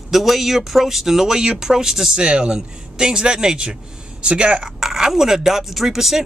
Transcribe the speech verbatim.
the way you approach them, the way you approach the sale and things of that nature. So guys, I'm going to adopt the three percent